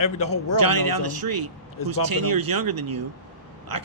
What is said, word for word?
every the whole world Johnny knows down him, the street, who's ten younger than you. I